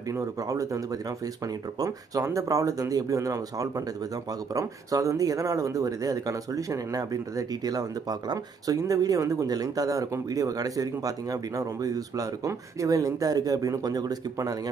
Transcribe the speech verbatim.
அப்படின்னு ஒரு ப்ராப்ளத்தை வந்து பார்த்தீங்கன்னா ஃபேஸ் பண்ணிட்டு இருப்போம். ஸோ அந்த ப்ராப்ளத்தை வந்து எப்படி வந்து நம்ம சால்வ் பண்ணுறது பற்றி தான் பார்க்க போகிறோம். ஸோ அது வந்து எதனால் வந்து வருது, அதுக்கான சொல்யூஷன் என்ன அப்படின்றத டீட்டெயிலாக வந்து பார்க்கலாம். ஸோ இந்த வீடியோ வந்து கொஞ்சம் லென்த்தாக தான் இருக்கும். வீடியோவை கடைசி வரைக்கும் பார்த்தீங்க அப்படின்னா ரொம்ப யூஸ்ஃபுல்லாக இருக்கும். வீடியோவே லென்த்தாக இருக்குது அப்படின்னு கொஞ்சம் கூட ஸ்கிப் பண்ணாதீங்க.